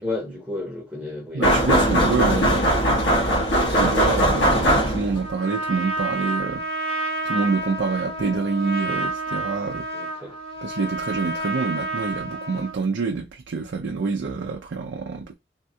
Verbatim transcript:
Ouais, du coup, ouais, je connais, oui. Bah, tu vois, son jeu, euh, tout le monde en parlait, tout le monde parlait, euh, tout le monde le comparait à Pedri, euh, et cetera. Euh, okay. Parce qu'il était très jeune et très bon, et maintenant il a beaucoup moins de temps de jeu, et depuis que Fabien Ruiz a pris en,